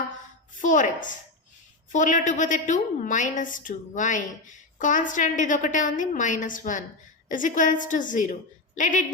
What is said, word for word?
Four X, ఫోర్లో two పోతే two, minus two y, constant ఇది ఒకటే ఉంది minus one, is equals to zero. Let it